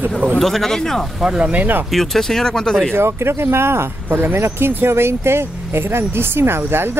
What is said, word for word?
¿doce, catorce? Por lo menos. ¿Y usted, señora, cuántos pues diría? Yo creo que más, por lo menos quince o veinte. Es grandísima, Eudaldo.